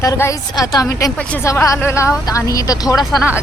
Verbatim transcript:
तर गाईज आता आम्ही टेम्पलच्या जवळ आलेलो आहोत आणि इथं थोडासा ना